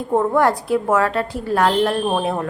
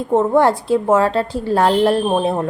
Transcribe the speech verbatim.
কি করব, আজকে বড়াটা ঠিক লাল লাল মনে হলো।